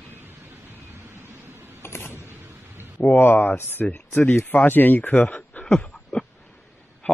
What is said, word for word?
哇塞，这里发现一颗。